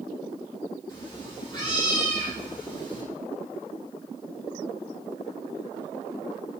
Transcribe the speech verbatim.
(no speech)